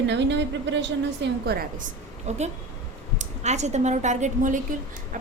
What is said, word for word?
નવી નવી પ્રિપેરેશન હશે હું કરાવીશ. ઓકે, આ છે તમારો ટાર્ગેટ મોલિક્યુલ.